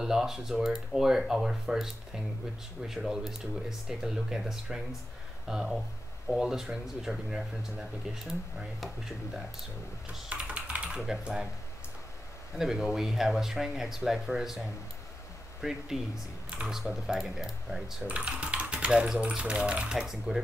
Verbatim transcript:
last resort, or our first thing which we should always do, is take a look at the strings uh, of all the strings which are being referenced in the application, right? We should do that. So just look at flag, and there we go. We have a string hex flag first, and pretty easy. We just got the flag in there, right? So that is also a hex encoded